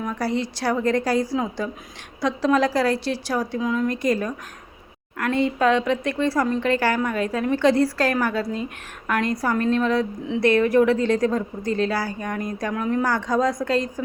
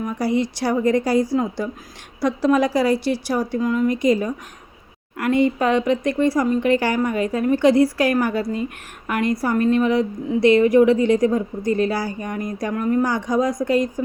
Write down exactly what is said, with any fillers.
किंवा काही इच्छा वगैरे काहीच नव्हतं, फक्त मला करायची इच्छा होती म्हणून मी केलं. आणि प प्रत्येक वेळी स्वामींकडे काय मागायचं, आणि मी कधीच काही मागत नाही. आणि स्वामींनी मला देव जेवढं दिले ते भरपूर दिलेलं आहे, आणि त्यामुळे मी मागावं असं काहीच